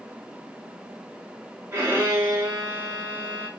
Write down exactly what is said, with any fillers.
(no speech)